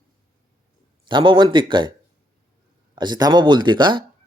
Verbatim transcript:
थांबा म्हणते काय? अशी थांबा बोलते का?